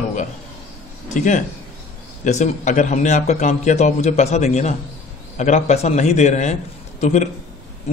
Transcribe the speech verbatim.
होगा, ठीक है। जैसे अगर हमने आपका काम किया तो आप मुझे पैसा देंगे ना, अगर आप पैसा नहीं दे रहे हैं तो फिर